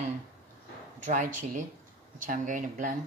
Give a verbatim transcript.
Dry chili, which I'm going to blend.